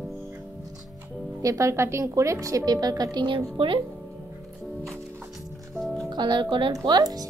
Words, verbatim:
paper cutting করে সেই paper কাটিংয়ের উপরে কালার করার পর